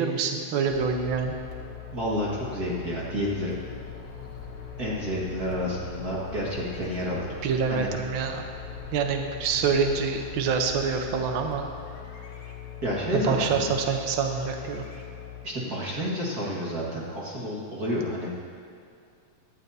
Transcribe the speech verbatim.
Bilir misin? Öyle bir oyun yani. Vallahi çok zevkli ya diyebilirim. En zevkler arasında gerçekten yer alır. Bilemedim ya. Yani söyleyince güzel soruyor falan ama ya şey başlarsam sanki sanmayacak diyor. İşte başlayınca sarıyor zaten. Asıl ol, oluyor hani.